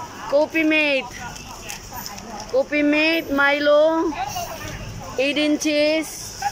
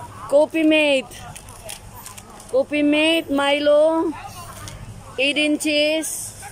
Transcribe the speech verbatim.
Coffee mate. Coffee mate, Milo, Eden cheese.